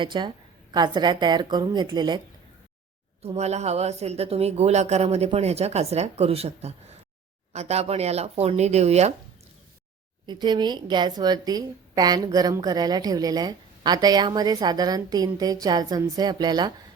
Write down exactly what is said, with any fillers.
त्याच्या काचऱ्या तयार करून घेतलेल्या आहेत. तुम्हाला हवा असेल तर तुम्ही गोल आकारामध्ये पण ह्याच्या काचऱ्या करू शकता. आता आपण याला फोडणी देऊया. इथे मी गॅसवरती पॅन गरम करायला ठेवलेला आहे. आता यामध्ये साधारण तीन ते चार चमचे आपल्याला